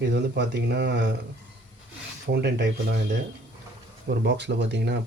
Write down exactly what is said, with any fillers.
இது வந்து பார்த்திங்கன்னா ஃபவுண்டன் டைப்பு தான். இது ஒரு பாக்ஸில் பார்த்திங்கன்னா